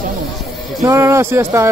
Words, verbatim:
No, no, no, sí está.